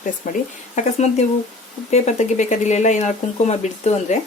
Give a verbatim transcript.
Press ಮಾಡಿ. ಅಕಸ್ಮಾತ್ ನೀವು ಪೇಪರ್ ತೆಗಿಬೇಕಾದ್ರೆ ಇಲ್ಲೆಲ್ಲ ಏನಾದ್ರು ಕುಂಕುಮ ಬಿಡ್ತು ಅಂದ್ರೆ